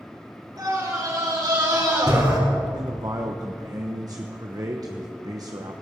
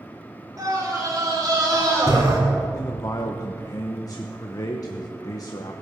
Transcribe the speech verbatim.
In the vile companions who purvey to his baser